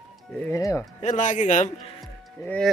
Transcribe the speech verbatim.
ए लागे घाम ए